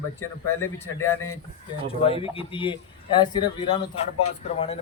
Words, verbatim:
ਬੱਚੇ ਨੂੰ ਪਹਿਲੇ ਵੀ ਛੱਡਿਆ ਨੇ, ਚਵਾਈ ਵੀ ਕੀਤੀ ਹੈ। ਇਹ ਸਿਰਫ ਵੀਰਾਂ ਨੂੰ ਥਣ ਪਾਸ ਕਰਵਾਉਣੇ ਨੇ।